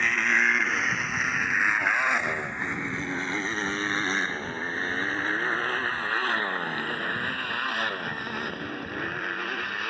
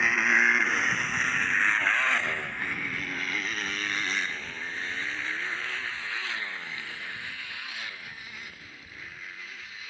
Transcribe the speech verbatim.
(no speech)